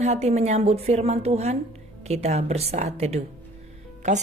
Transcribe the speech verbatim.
hati menyambut firman Tuhan, kita bersaat teduh.